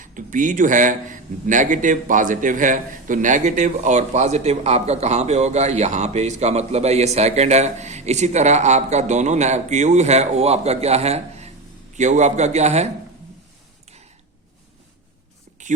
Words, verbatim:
तो P जो है नेगेटिव पॉजिटिव है, तो नेगेटिव और पॉजिटिव आपका कहाँ पे होगा, यहाँ पे, इसका मतलब है ये सेकंड है। इसी तरह आपका दोनों Q है वो आपका क्या है, Q आपका क्या है,